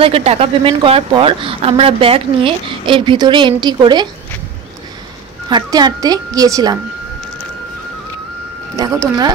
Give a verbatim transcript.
তাকে টাকা পেমেন্ট করার পর আমরা ব্যাগ নিয়ে এর ভিতরে এন্ট্রি করে হাঁটতে হাঁটতে গিয়েছিলাম। দেখো তোমরা